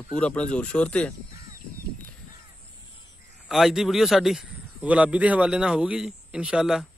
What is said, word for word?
पूरा अपने जोर शोर ते है। आज दी वीडियो साडी गुलाबी के हवाले नाल होगी जी इंशाअल्लाह।